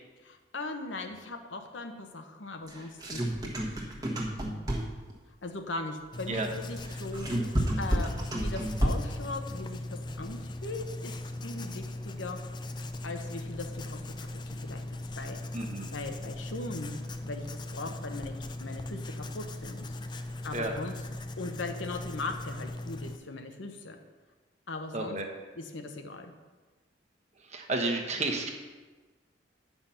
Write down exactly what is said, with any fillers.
Äh, nein, ich habe auch da ein paar Sachen, aber sonst nicht. Also gar nicht. Bei mir Ja. ist es nicht so, äh, wie das ausschaut, wie sich das anfühlt, ist viel wichtiger, als wie viel das gekostet hat. Vielleicht bei, Mhm. bei, bei Schuhen, weil ich das brauche, weil meine, meine Füße kaputt sind. Aber Ja. sonst, und weil genau die Marke halt gut ist für meine Füße. Aber sonst Okay. ist mir das egal. Also du trägst